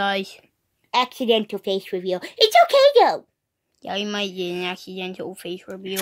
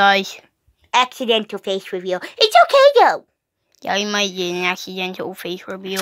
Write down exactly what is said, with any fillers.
Guys. Accidental face reveal. It's okay though. Yeah, I might do an accidental face reveal.